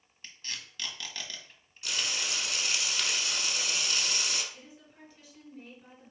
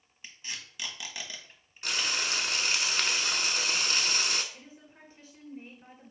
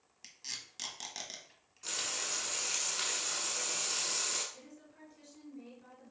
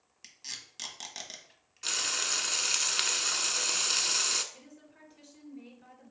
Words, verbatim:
It is a partition made by the